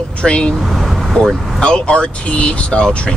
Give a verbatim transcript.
train or an L R T style train.